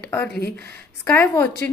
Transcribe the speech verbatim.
early. Sky watching